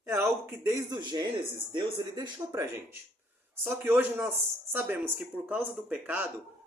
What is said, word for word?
É algo que desde o Gênesis, Deus ele deixou pra gente. Só que hoje nós sabemos que por causa do pecado,